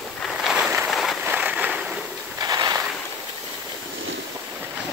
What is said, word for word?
(no speech)